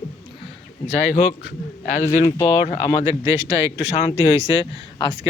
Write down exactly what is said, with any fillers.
যাই হোক, এতদিন পর আমাদের দেশটা একটু শান্তি হয়েছে। আজকে